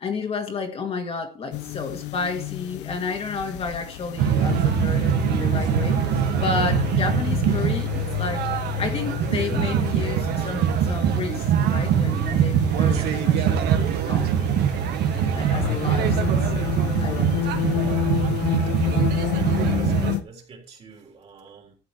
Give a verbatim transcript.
and it was like, oh my god, like so spicy. And I don't know if I actually prepared it in the right way, but Japanese curry, it's like, I think they maybe use some some grease, right? When they Or yeah, si Vietnam. it has a lot of sauce. I love it. Let's get to um